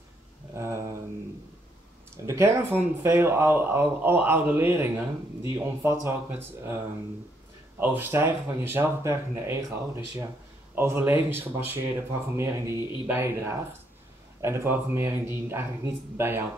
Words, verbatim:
Um, de kern van veel al, al, al oude leringen, die omvat ook het um, overstijgen van je zelfbeperkende ego, dus je overlevingsgebaseerde programmering die je bij je draagt en de programmering die eigenlijk niet bij jou